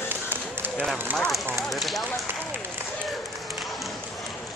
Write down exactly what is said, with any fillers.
Gotta have a microphone, baby.